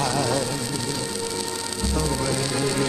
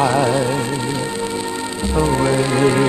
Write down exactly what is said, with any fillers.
away.